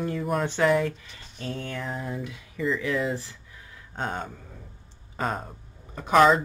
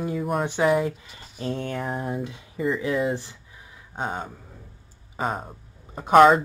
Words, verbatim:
you want to say. And here is um, uh, a card